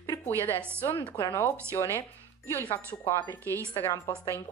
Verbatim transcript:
per cui adesso con la nuova opzione io li faccio qua perché Instagram posta in